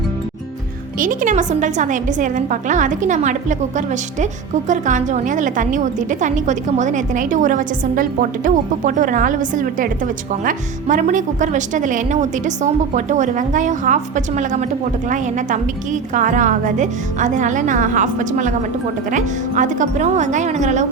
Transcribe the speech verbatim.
இன்றைக்கி நம்ம சுண்டல் சாதம் எப்படி செய்கிறதுன்னு பார்க்கலாம். அதுக்கு நம்ம அடுப்பில் குக்கர் வச்சுட்டு குக்கர் காஞ்ச உடனே அதில் தண்ணி ஊற்றிட்டு தண்ணி கொதிக்கும் போது நேற்று நைட்டு ஊற வச்ச சுண்டல் போட்டுட்டு உப்பு போட்டு ஒரு நாலு விசில் விட்டு எடுத்து வச்சுக்கோங்க. மறுபடியும் குக்கர் வச்சுட்டு அதில் எண்ணெய் ஊற்றிட்டு சோம்பு போட்டு ஒரு வெங்காயம் ஹாஃப் பச்சை மிளகாய் மட்டும் போட்டுக்கலாம். எண்ணெய் தம்பிக்கு காரம் ஆகாது, அதனால் நான் ஹாஃப் பச்சை மிளகாய் மட்டும் போட்டுக்கிறேன். அதுக்கப்புறம் வெங்காயம் வணங்குற அளவுக்கு